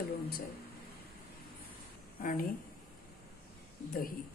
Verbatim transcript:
लोणचं आणि दही.